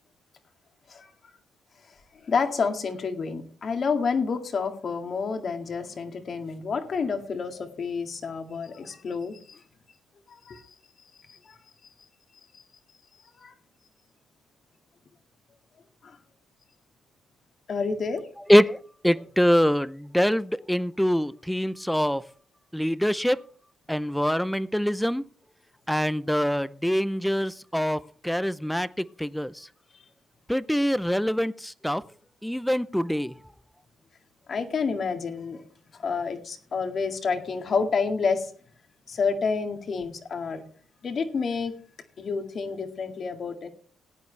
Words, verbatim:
That sounds intriguing. I love when books offer more than just entertainment. What kind of philosophies uh, were explored? Are you there? It it uh, delved into themes of leadership, environmentalism, and the dangers of charismatic figures. Pretty relevant stuff even today. I can imagine. Uh, it's always striking how timeless certain themes are. Did it make you think differently about it?